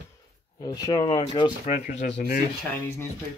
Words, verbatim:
The show on Ghost Adventures as a news. Chinese newspaper.